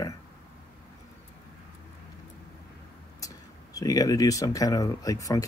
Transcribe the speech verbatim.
So you got to do some kind of like funky